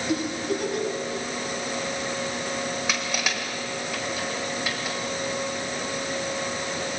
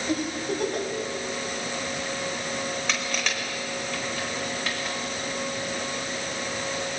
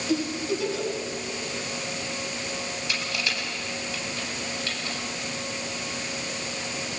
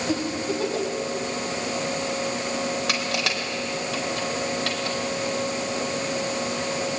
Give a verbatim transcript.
(no speech)